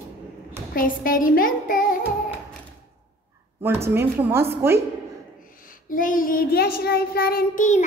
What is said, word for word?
Cu experimente. Mulțumim frumos, cui? Lui Lidia și lui Florentina.